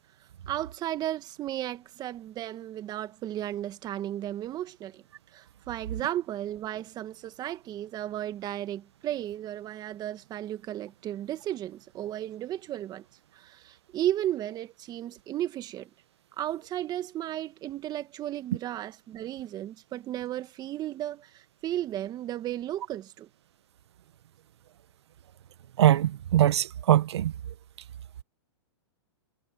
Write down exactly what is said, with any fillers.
Outsiders may accept them without fully understanding them emotionally. For example, why some societies avoid direct praise or why others value collective decisions over individual ones, even when it seems inefficient. Outsiders might intellectually grasp the reasons but never feel the feel them the way locals do. And that's okay.